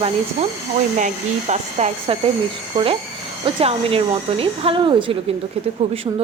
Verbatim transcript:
বানিয়েছিলাম ওই Maggi pasta একসাথে মিক্স করে, ওই চাউমিনের মতনই, ভালো হয়েছিল কিন্তু খেতে খুবই সুন্দর।